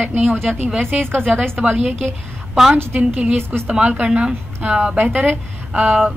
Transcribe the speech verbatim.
नहीं हो जाती। वैसे इसका ज़्यादा इस्तेमाल ये है कि पाँच दिन के लिए इसको इस्तेमाल करना बेहतर है। आ,